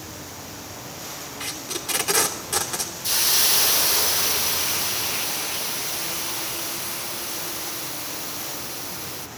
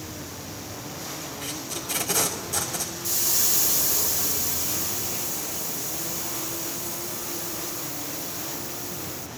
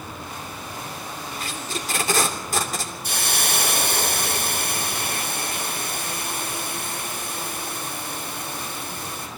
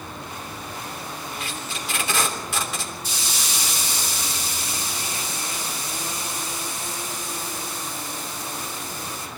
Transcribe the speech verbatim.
(no speech)